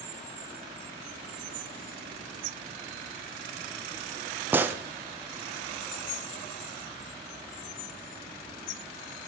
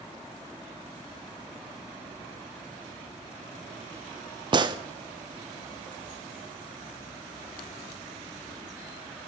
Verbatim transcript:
(no speech)